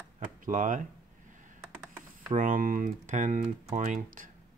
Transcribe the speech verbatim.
apply from ten point